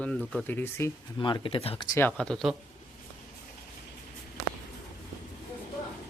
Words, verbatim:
দুটো তিরিশই মার্কেটে থাকছে আপাতত।